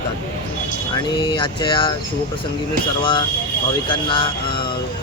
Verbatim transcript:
आणि आजच्या या शुभप्रसंगी मी सर्व भाविकांना